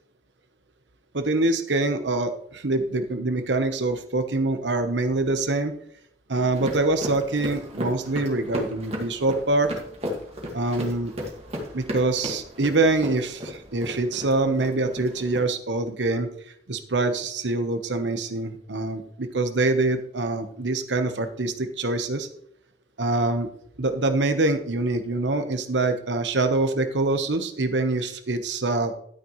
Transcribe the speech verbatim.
But in this game, uh, the, the, the mechanics of Pokemon are mainly the same. Uh, but I was talking mostly regarding the visual part, um, because even if if it's uh, maybe a thirty years old game, the sprites still looks amazing uh, because they did uh, these kind of artistic choices um, that, that made them unique. You know, it's like uh, Shadow of the Colossus, even if it's uh,